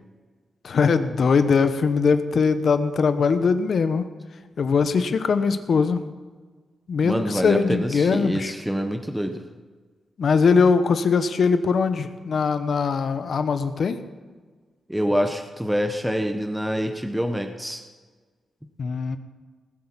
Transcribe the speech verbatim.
Tu é doido, é, o filme deve ter dado um trabalho doido mesmo. Eu vou assistir com a minha esposa. Mesmo Mano, que vale a seja de pena guerra, assistir. Esse bicho. filme é muito doido. Mas ele eu consigo assistir ele por onde? Na, na Amazon tem? Eu acho que tu vai achar ele na H B O Max. Hum.